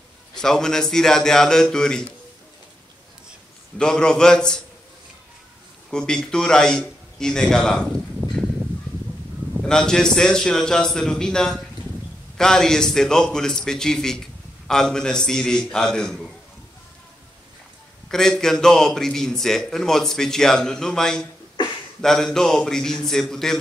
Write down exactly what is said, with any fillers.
sau Mănăstirea de Alături, Dobrovăț, cu pictura inegalabilă. În acest sens și în această lumină, care este locul specific al Mănăstirii Adângu? Cred că în două privințe, în mod special nu numai, dar în două privințe putem